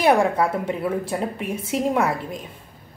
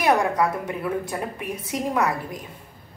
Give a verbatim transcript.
ಅವರ ಕಾದಂಬರಿಗಳು ಜನಪ್ರಿಯ ಸಿನಿಮಾ ಆಗಿವೆ.